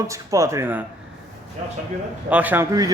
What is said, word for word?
Çıxıb bateri ilə. Axşamki video.